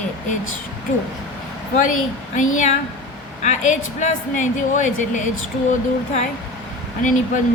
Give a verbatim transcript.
H two. ફરી અહીંયા આ એચ પ્લસ ને અહીંથી ઓએચ એટલે એચ ટુ ઓ દૂર થાય અને એની પર